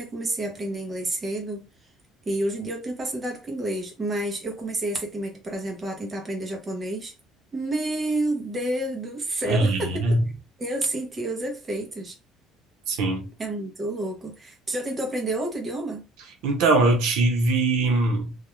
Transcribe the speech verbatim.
Eu comecei a aprender inglês cedo e hoje em dia eu tenho facilidade com inglês, mas eu comecei recentemente, por exemplo, a tentar aprender japonês. Meu Deus do céu, Uhum. eu senti os efeitos. Sim. É muito louco. Tu já tentou aprender outro idioma? Então, eu tive.